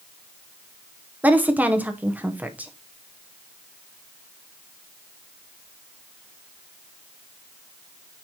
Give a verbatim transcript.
Let us sit down and talk in comfort.